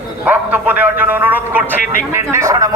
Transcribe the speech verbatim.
বক্তব্য দেওয়ার জন্য অনুরোধ করছি। দিক নির্দেশনা